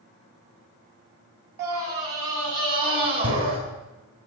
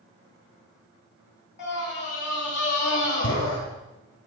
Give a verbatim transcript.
(no speech)